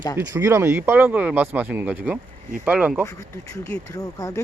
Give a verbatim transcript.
이 줄기라면 이 빨간 걸 말씀하신 건가 지금? 이 빨간 거? 그것도 줄기에 들어가게